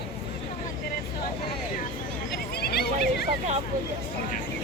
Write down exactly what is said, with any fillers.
Magdiretso ako. Kasi sila na